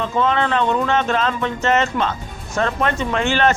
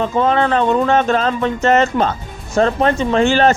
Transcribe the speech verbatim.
મકવાણાના વરુણા ગ્રામ પંચાયતમાં સરપંચ મહિલા